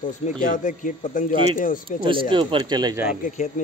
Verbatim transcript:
तो उसमें क्या होता है, कीट पतंग जो आते हैं उस पे चले उसके ऊपर चले जाएंगे आपके खेत में।